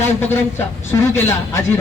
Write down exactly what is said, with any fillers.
उपक्रम सुरू केला. आजी